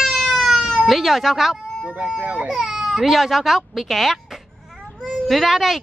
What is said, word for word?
Lý do sao khóc? Lý do sao khóc? Bị kẹt. Đi ra đây.